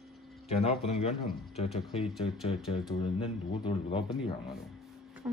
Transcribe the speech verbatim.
电脑不能远程，这这可以，这这这就是恁录都录到本地上了都。